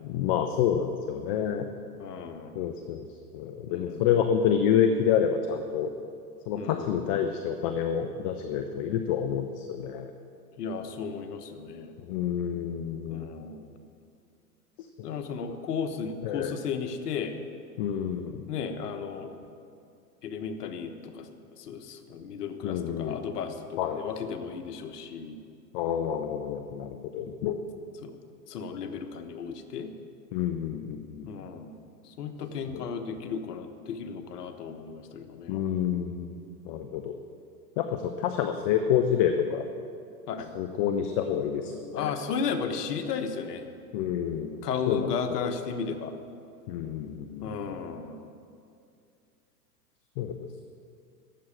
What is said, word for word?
まあ、そうなんですよね。うん。そうそうそう。でもそれが本当に有益であれば、ちゃんと、その価値に対してお金を出してくれる人もいるとは思うんですよね。いや、そう思いますよね。うーん。うん。だからそのコース、コース制にして、うーん。ね、あの、エレメンタリーとか、そうです、ミドルクうーラスとかアドん。バンストとかで分けてもいいでしょうし、ああ、なるほど、なるほど。そ、そのレベル感に応じて、うん。うん、そういった展開はできるかな、できるのかなと思いましたけどね。うんうんうん。なるほど。やっぱその他社の成功事例とかはい。参考にした方がいいですよああ、ね。そういうのはやっぱり知りたいですよね。うん。買うそうですね。側からしてみれば。うん。うん。そうです。